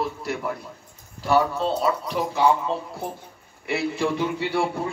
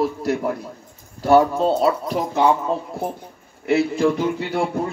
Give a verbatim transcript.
করতে পারি। ধর্ম, অর্থ, কাম, মোক্ষ এই চতুর্বিধ পুরুষ